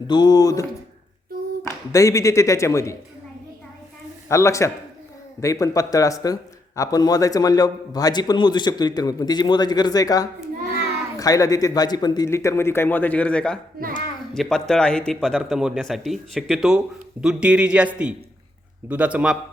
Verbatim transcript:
दूध, दही बी देते त्याच्यामध्ये. आलं लक्षात. दही पण पातळ असतं. आपण मोजायचं म्हणल्यावर भाजी पण मोजू शकतो लिटरमध्ये, पण तिची मोजायची गरज आहे का? खायला देते भाजी पण ती लिटरमध्ये काही मोजायची गरज आहे का? जे पातळ आहे ते पदार्थ मोजण्यासाठी शक्यतो दूध डेअरी जी असती दुधाचं माप